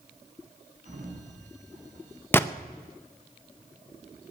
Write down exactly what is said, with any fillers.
(no speech)